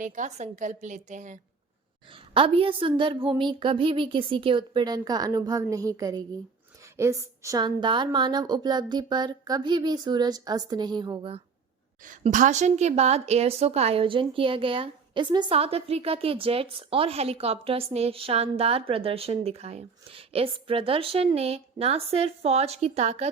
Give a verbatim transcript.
का संकल्प लेते हैं। अब यह सुंदर भूमि कभी भी किसी के उत्पीड़न का अनुभव नहीं करेगी। इस शानदार मानव उपलब्धि पर कभी भी सूरज अस्त नहीं होगा। भाषण के बाद एयर शो का आयोजन किया गया। इसमें साउथ अफ्रीका के जेट्स और हेलीकॉप्टर्स ने शानदार प्रदर्शन दिखाया। इस प्रदर्शन ने न सिर्फ फौज की ताकत